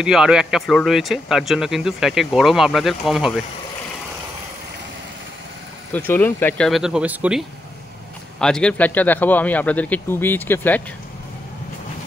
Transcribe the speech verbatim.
যদিও আরও একটা ফ্লোর রয়েছে, তার জন্য কিন্তু ফ্ল্যাটে গরম আপনাদের কম হবে। তো চলুন ফ্ল্যাটটার ভেতর প্রবেশ করি। আজকের ফ্ল্যাটটা দেখাবো আমি আপনাদেরকে টু বিএইচকে ফ্ল্যাট।